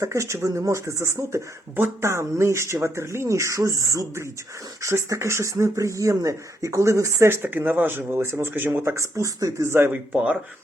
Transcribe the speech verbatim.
таке, що ви не можете заснути, бо там нижче ватерлінії щось зудить, щось таке, щось неприємне. І коли ви все ж таки наважувалися, ну, скажімо так, спустити зайвий пар,